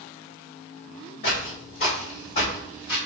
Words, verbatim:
(no speech)